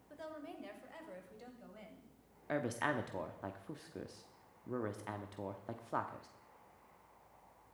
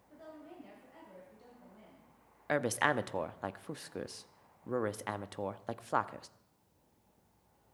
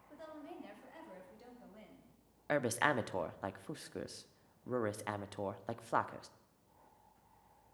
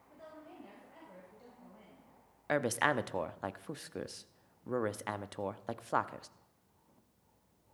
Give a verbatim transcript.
But they'll remain there forever if we don't go in. Urbis amator like fuscus, ruris amator like flacus.